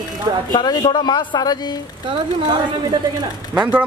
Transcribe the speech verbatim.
सारा जी थोड़ा मास्क, सारा जी सारा जी मास्क मैम थोड़ा